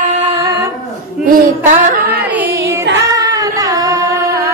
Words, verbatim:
तारी